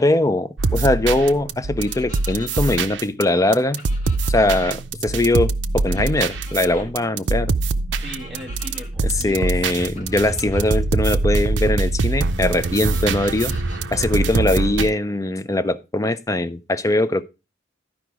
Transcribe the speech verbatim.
Veo, o sea, yo hace poquito le cuento, me vi una película larga. O sea, ¿usted se vio Oppenheimer, la de la bomba nuclear? Sí, en el cine. Por Sí, yo lastimosamente no me la pude ver en el cine, me arrepiento de no haber ido. Hace poquito me la vi en, en la plataforma esta, en H B O, creo.